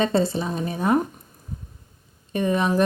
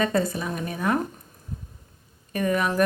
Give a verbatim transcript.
கரிசலாங்கண்ணி தான் இது. அங்கே